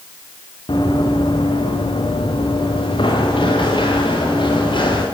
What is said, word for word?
(no speech)